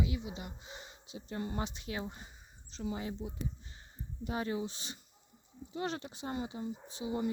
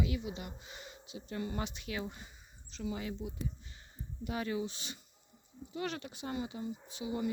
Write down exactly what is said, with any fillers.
І вода. Це прям must have, що має бути. Даріус теж так само, там в соломі